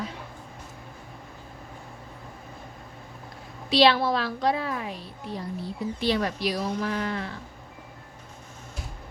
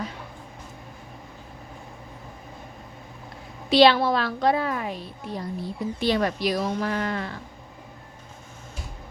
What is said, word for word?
เตียงมาวางก็ได้เตียงนี้เป็นเตียงแบบเยอะมาก